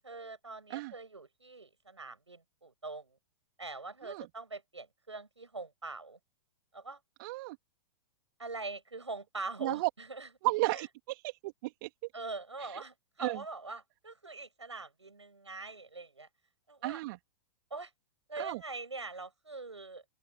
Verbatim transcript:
เธอตอนเนี้อยเธออยู่ที่สนามบินปู่ตง แต่ว่าเธอืม อจะต้องไปเปลี่ยนเครื่องที่ฮงเป๋า เราก็ อืม อะไรคือฮงเปา? แล้วหก ตรงไหน? เออ ก็บอกว่า เขเาก็ออ บอกว่า "ก็คืออีกสนามบินหนึ่งไง" อะไรอย่างเงี้ย เรากอ็ า "โอ๊ย แล้วอ้าว ยังไงเนี่ย?" แล้วคือ